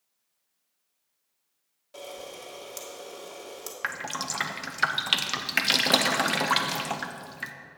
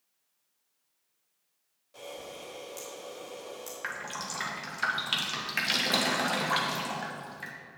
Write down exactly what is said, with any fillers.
(no speech)